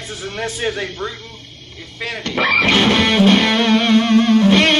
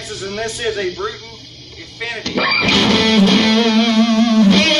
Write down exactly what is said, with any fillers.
And this is a Bruton Infinity.